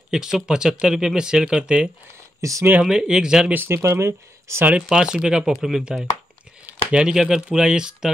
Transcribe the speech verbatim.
एक सौ पचहत्तर रुपये में सेल करते हैं। इसमें हमें एक हज़ार बेचने पर हमें साढ़े पाँच रुपये का प्रॉफिट मिलता है। यानी कि अगर पूरा इस